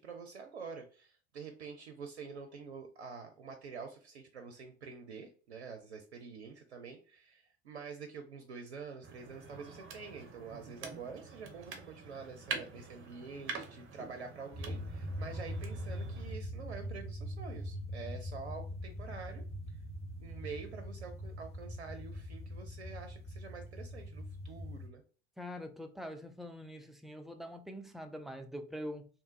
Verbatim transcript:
para você agora. De repente, você ainda não tem o, a, o material suficiente para você empreender, né? Às vezes a experiência também. Mas daqui a alguns dois anos, três anos, talvez você tenha. Então, às vezes agora seja bom você continuar nessa, nesse ambiente de trabalhar para alguém, mas já ir pensando que isso não é o emprego dos seus sonhos. É só algo temporário, um meio para você alcan- alcançar ali o fim que você acha que seja mais interessante no futuro, né? Cara, total, e você falando nisso, assim, eu vou dar uma pensada mais, deu pra eu